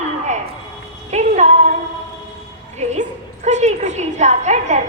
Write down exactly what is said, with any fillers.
है। Ding dong. Grace खुशी खुशी जाकर